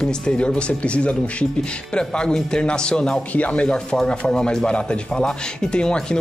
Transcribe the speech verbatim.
no exterior, você precisa de um chip pré-pago internacional, que é a melhor forma, a forma mais barata de falar, e tem um aqui no